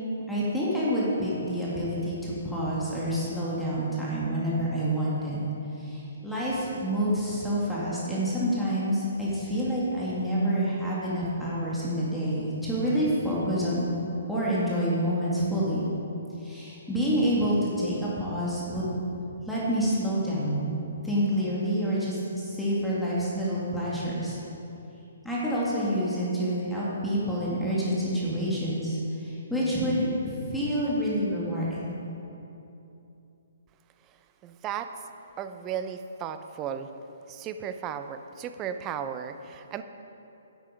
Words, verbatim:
I think I would pick the ability to pause or slow down time whenever I wanted. Life moves so fast, and sometimes I feel like I never have enough hours in the day to really focus on or enjoy moments fully. Being able to take a pause would let me slow down, think clearly, or just savor life's little pleasures. I could also use it to help people in urgent situations, which would feel really rewarding. That's a really thoughtful superpower. Superpower. I'm